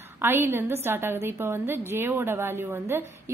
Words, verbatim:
ஐல இருந்து ஸ்டார்ட் ஆகுது. இப்போ வந்து ஜேவோட வேல்யூ வந்து